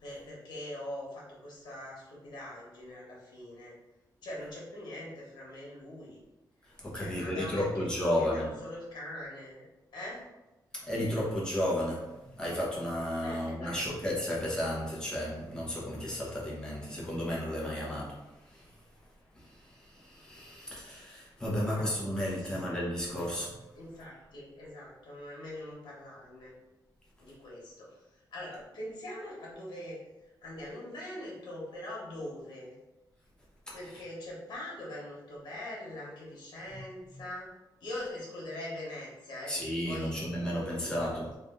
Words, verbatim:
per- perché ho fatto questa stupidaggine alla fine. Cioè, non c'è più niente fra me e lui. Ho Cioè, capito, eri troppo fondamentalmente abbiamo giovane. solo il cane. Eh? Eri troppo giovane. Hai fatto una, Eh, una beh. sciocchezza pesante, cioè, non so come ti è saltato in mente. Secondo me non l'hai mai amato. Vabbè, ma questo non è il tema del discorso. Infatti, esatto, ma è meglio non parlarne di questo. Allora, pensiamo a dove andiamo in Veneto, però dove? Perché c'è Padova, è molto bella, anche Vicenza. Io escluderei Venezia, eh, perché Sì, non poi ci ho nemmeno pensato.